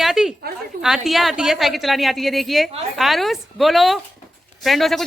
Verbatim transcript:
आती आती है आती है साइकिल चलानी आती है। देखिए आरुष बोलो फ्रेंडों से कुछ